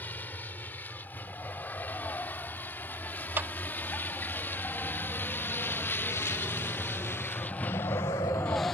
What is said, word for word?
(no speech)